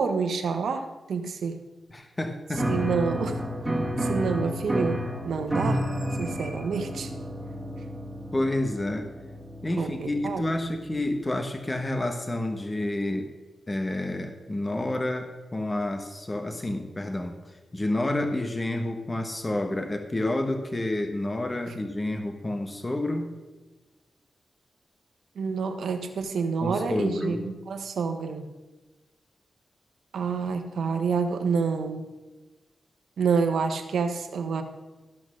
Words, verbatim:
O Ixalá tem que ser. Se não, se não, meu filho, não dá, sinceramente. Pois é. Enfim, e, e tu Complicado. acha que tu acha que a relação de eh, nora com a so, assim, perdão, de nora e genro com a sogra é pior do que nora e genro com o sogro? No, é tipo assim, Com o nora e sogro. genro com a sogra. Ai, cara, e agora? Não. Não, eu acho que as, eu,